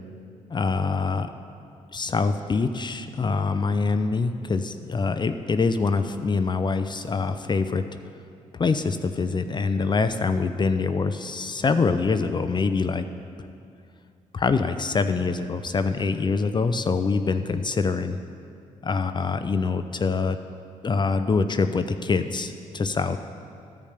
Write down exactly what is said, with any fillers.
uh, South Beach, uh, Miami, because uh, it, it is one of me and my wife's uh, favorite places to visit. And the last time we've been there was several years ago, maybe like, probably like seven years ago, seven, eight years ago. So we've been considering, uh, you know, to uh, do a trip with the kids to South